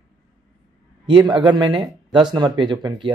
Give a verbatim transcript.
ये अगर मैंने दस नंबर पेज ओपन किया